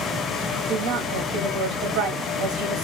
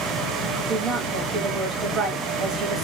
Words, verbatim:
Do not make your words the right as you